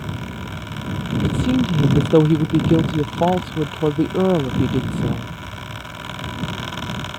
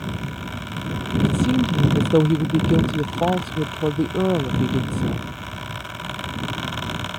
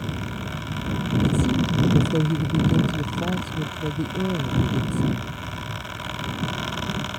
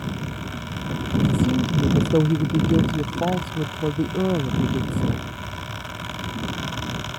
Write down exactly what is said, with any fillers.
It seemed to him as though he would be guilty of falsehood toward the Earl if he did so.